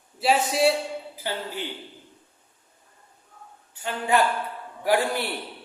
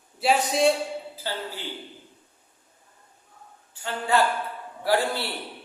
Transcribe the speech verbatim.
जैसे ठंडी, ठंडक, गर्मी,